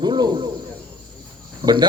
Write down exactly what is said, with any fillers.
dulu. Benda